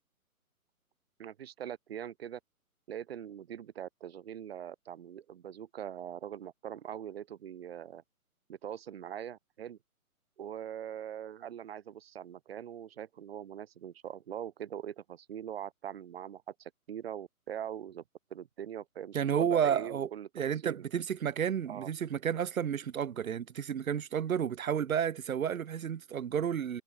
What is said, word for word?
ما فيش تلات أيام كده لقيت إن المدير بتاع التشغيل آه، بتاع مد- بازوكا راجل محترم قوي، لقيته بي... بيتواصل معايا حلو، وقال لي أنا عايز أبص على المكان وشايف إن هو مناسب إن شاء الله وكده، وإيه تفاصيله، وقعدت أعمل معاه محادثة كتيرة وبتاع، وظبطت له الدنيا وفهمت يعني هو الوضع إيه هو- وكل يعني انت التفاصيل. بتمسك مكان اه بتمسك مكان اصلا مش متأجر، يعني انت بتمسك مكان مش متأجر وبتحاول بقى تسوق له بحيث ان انت تأجره